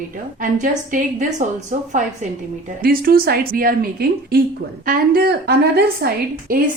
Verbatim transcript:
and just take this also five centimeter. These two sides we are making equal, and uh, another side A